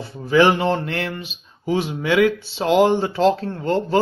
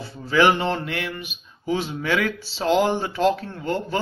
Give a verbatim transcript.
well-known names whose merits all the talking